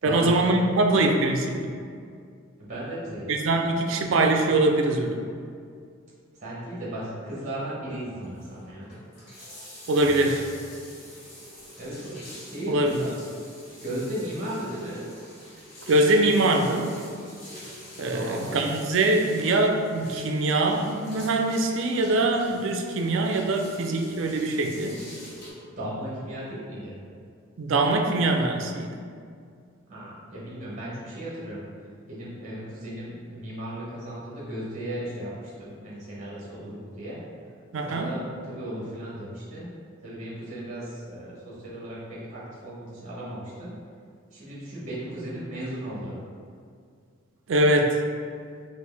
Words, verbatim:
Ben o zaman daha zayıf birisiyim. Ben de O zayıfım. yüzden iki kişi paylaşıyor olabiliriz ödülü. Sen değil de başka kızlardan biri izin alsam ya. Olabilir. Evet, iyi. Olabilir. Gözde mimar mı dedi? Gözde mimar mı? Ee, Gamze ya kimya mühendisliği ya da düz kimya ya da fizik öyle bir şeydi. Damla kimya değil miydi? Damla kimya mühendisliği. Ha, ya bilmiyorum, ben çok şey hatırlıyorum. Benim e, kuzenim mimarlığı kazandığında Gözde'ye şey yapmıştı. Hani seni arası olur mu diye. Aha. Tabii olur falan demişti. Tabii benim kuzenim biraz e, sosyal olarak pek aktif olmadığı için alamamıştı. Şimdi düşün, benim kuzenim mezun oldu. Evet.